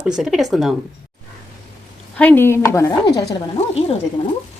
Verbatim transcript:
పులుసు అయితే పెట్టేసుకుందాం. హాయ్ అండి, మీరు బాగున్నారా? నేను చాలా చాలా బాగున్నాను. ఈ రోజు అయితే మనం